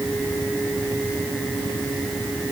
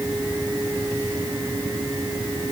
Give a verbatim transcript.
(no speech)